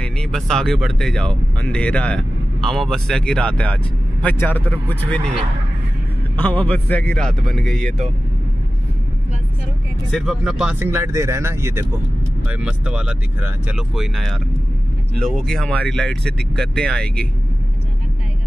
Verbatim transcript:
नहीं, बस आगे बढ़ते जाओ, अंधेरा है। अमावस्या की रात है आज भाई, चारों तरफ कुछ भी नहीं है। अमावस्या की रात बन गई है तो बस करो, क्या क्या सिर्फ अपना पासिंग लाइट दे रहा है ना, ये देखो भाई मस्त वाला दिख रहा है। चलो कोई ना यार, लोगों की हमारी लाइट से दिक्कतें आएगी।